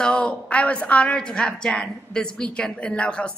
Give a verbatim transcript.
So I was honored to have Jan this weekend in Lau House